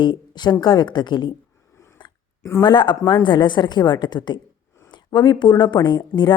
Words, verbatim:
शंका व्यक्त केली. मला अपमान झाल्यासारखे वाटत होते व मी पूर्णपणे निरा